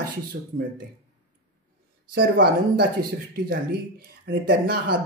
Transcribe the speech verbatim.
अशी सूख मिळते. सर्व आनंदाची सृष्टी झाली आणि त्यांना हा